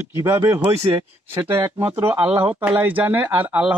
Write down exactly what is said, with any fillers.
কিভাবে হয়েছে সেটা একমাত্র আল্লাহ তাআলাই জানে। আর আল্লাহ